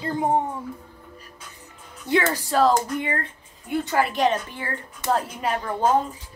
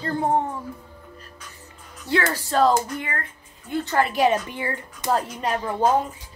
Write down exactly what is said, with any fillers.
your mom. You're so weird. You try to get a beard, but you never won't.